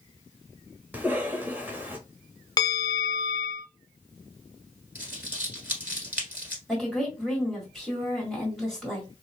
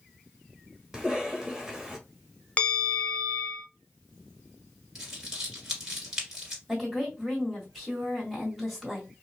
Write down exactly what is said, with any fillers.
Like a great ring of pure and endless light.